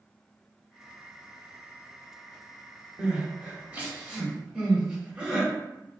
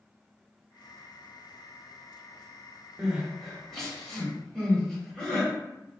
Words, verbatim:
(no speech)